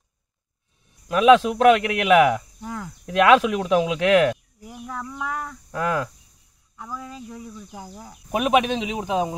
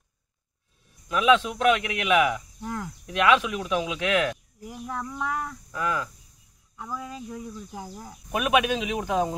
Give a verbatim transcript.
நல்லா சூப்பராக வைக்கிறீங்களா? இது யார் சொல்லி கொடுத்தா உங்களுக்கு? எங்கள் அம்மா. ஆ அவங்க தான் சொல்லி கொடுத்தாங்க. கொள்ளுப்பாட்டி தான் சொல்லி கொடுத்தாங்க உங்களுக்கு?